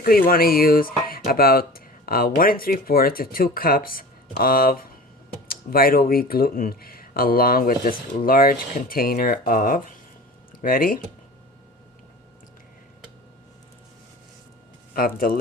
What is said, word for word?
You want to use about uh, one and three fourths to two cups of Vital Wheat gluten, along with this large container of, ready? Of delicious